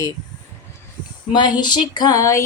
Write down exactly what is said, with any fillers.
महिष खाई